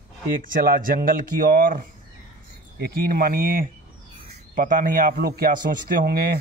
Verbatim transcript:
एक चला जंगल की ओर। यकीन मानिए, पता नहीं आप लोग क्या सोचते होंगे,